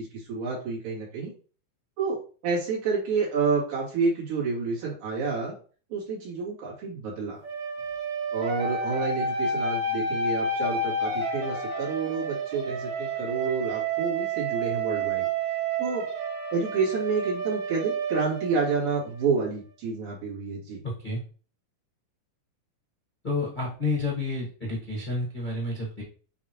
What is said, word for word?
चीज़ की शुरुआत हुई कहीं न कहीं। तो ऐसे करके अ, काफ़ी एक जो रिवॉल्यूशन आया, तो उसने चीज़ों को काफ़ी बदला। और ऑनलाइन एजुकेशन आज देखेंगे आप चारों तरफ काफ़ी फेमस है, करोड़ों बच्चों कह सकते हैं करोड़ों, लाखों इससे जुड़े हैं वर्ल्ड वाइड। तो एजुकेशन में एक एकदम कहते हैं क्रांति आ जाना, वो वाली चीज़ यहाँ पे हुई है। जी। ओके। तो आपने जब ये एजुकेशन के बारे में जब देखा